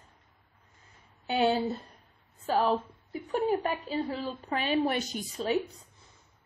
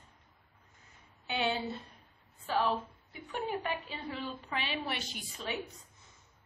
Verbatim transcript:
And so you're putting her back in her little pram where she sleeps.